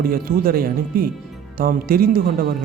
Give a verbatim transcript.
தூதரை அனுப்பி தாம் தெரிந்து கொண்டவர்கள்